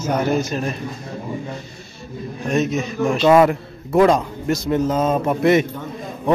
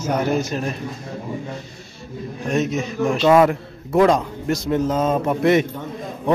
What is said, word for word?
सारे छड़े कार घोड़ा बिस्मिल्लाह पापे।